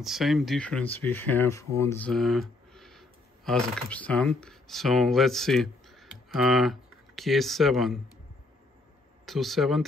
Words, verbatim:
Same difference we have on the other capstan. So let's see, uh, K seven two seventy.